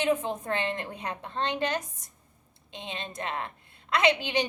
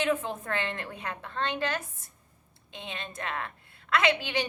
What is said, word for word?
beautiful throne that we have behind us. And uh, I hope you've